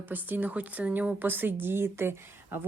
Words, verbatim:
Постійно хочеться на ньому посидіти.